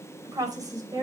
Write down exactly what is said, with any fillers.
process is very